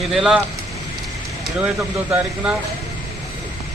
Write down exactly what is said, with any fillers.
ఈ నెల ఇరవై తొమ్మిదో తారీఖున